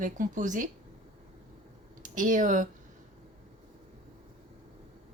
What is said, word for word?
composé. Et euh,